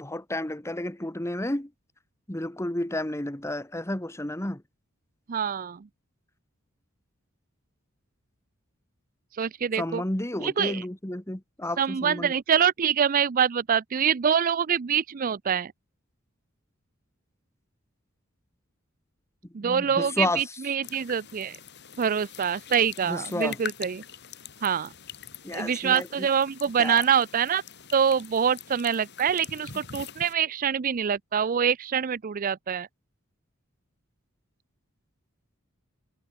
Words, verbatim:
बहुत टाइम लगता है लेकिन टूटने में बिल्कुल भी टाइम नहीं लगता है, ऐसा क्वेश्चन है ना। हाँ, सोच के देखो। संबंधी ये होते कोई हैं एक दूसरे से, आपसी संबंध संबंध। नहीं, चलो ठीक है, मैं एक बात बताती हूँ, ये दो लोगों के बीच में होता है। दो लोगों के विश्वास। बीच में ये चीज होती है। भरोसा, सही कहा, विश्वास। बिल्कुल सही। हाँ, यस मैं। विश्वास तो जब हमको क्या। बनाना होता है ना, तो बहुत समय लगता है, लेकिन उसको टूटने में एक क्षण भी नहीं लगता, वो एक क्षण में टूट जाता है।